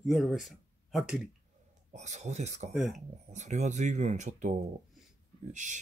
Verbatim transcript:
言われました。はっきり。あ、そうですか。ええ、それは随分ちょっと